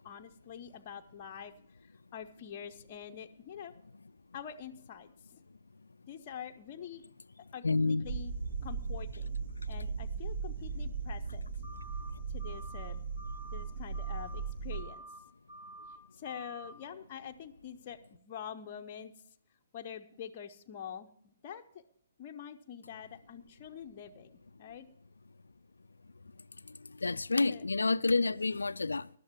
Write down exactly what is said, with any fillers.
honestly about life, our fears, and you know, our insights. These are really are And completely comforting, and I feel completely present to this uh, to this kind of experience. So yeah, I, I think these are raw moments, whether big or small, that reminds me that I'm truly living, right? that's right. So You know, I couldn't agree more to that.